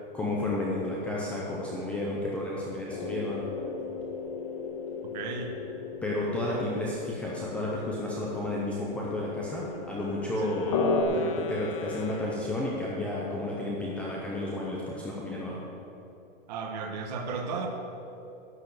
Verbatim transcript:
cómo fueron vendiendo la casa, cómo se movieron, qué problemas familiares tuvieron. Ok. Pero toda la película es fija, o sea, toda la película es una sola toma del mismo cuarto de la casa. A lo mucho, de repente te hacen una transición y cambia cómo la tienen pintada, cambian los muebles porque es una familia nueva. Ah, ok, ok, o sea, pero toda